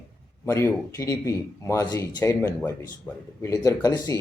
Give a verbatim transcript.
మరియు టీడీపీ మాజీ chairman YV Subbareddy వీళ్ళిద్దరు కలిసి